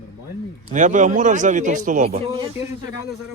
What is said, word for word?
Нормальний? Ну я би Амура взяв і товстолоба.